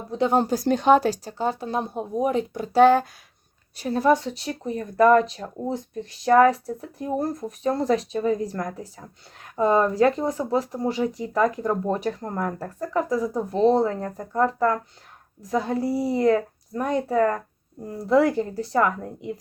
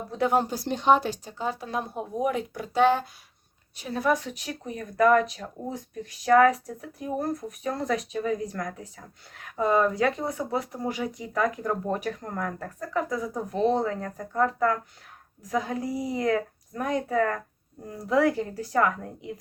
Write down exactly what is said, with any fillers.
буде вам посміхатись. Ця карта нам говорить про те, що на вас очікує вдача, успіх, щастя, це тріумф у всьому, за що ви візьметеся. Як і в особистому житті, так і в робочих моментах. Це карта задоволення, це карта взагалі, знаєте, великих досягнень. І